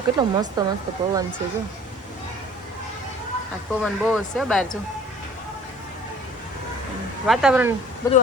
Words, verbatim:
કેટલો મસ્ત મસ્ત પવન છે જો આ પવન બહુ છે બહાર જો વાતાવરણ બધું